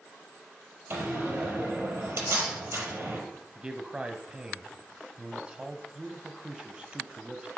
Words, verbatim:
He gave a cry of pain, and when the tall, beautiful creature stooped to lift